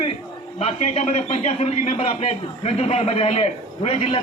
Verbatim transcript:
मागच्या याच्यामध्ये पंचायत समिती मेंबर आपले मध्ये आले धुळे जिल्ह्यात